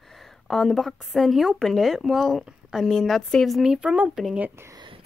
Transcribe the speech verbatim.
on the box and he opened it, well, I mean, that saves me from opening it.